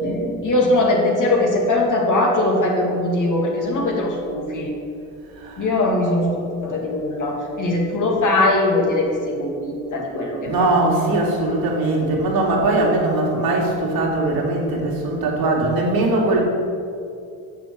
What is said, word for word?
Io sono del pensiero che se fai un tatuaggio lo fai per un motivo, perché sennò poi te lo stufi. Io non mi sono stufata di nulla, quindi se tu lo fai vuol dire che sei convinta di quello che fai. No, sì, assolutamente, ma no, ma poi a me non ha mai stufato veramente nessun tatuaggio, nemmeno quel